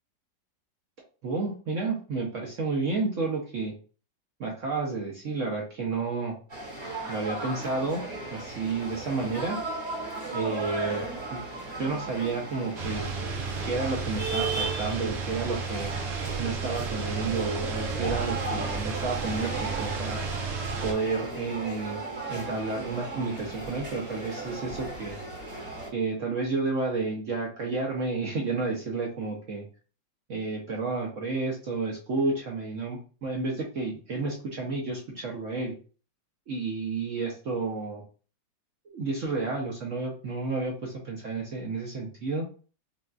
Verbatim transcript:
Oh, mira, me parece muy bien todo lo que me acabas de decir. La verdad que no lo había pensado así de esa manera. Eh, yo no sabía como que qué era lo que me estaba faltando, qué era lo que no estaba teniendo, o qué era lo que no estaba poniendo atención para poder eh, entablar una comunicación con él, pero tal vez es eso que, que tal vez yo deba de ya callarme y ya no decirle como que eh, perdóname por esto, escúchame, y no, bueno, en vez de que él me escuche a mí, yo escucharlo a él. Y esto, y eso es real, o sea, no, no me había puesto a pensar en ese, en ese sentido.